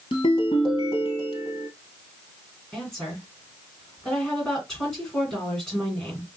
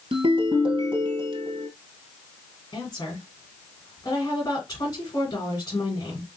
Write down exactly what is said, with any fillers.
Answer: that I have about twenty-four dollars to my name.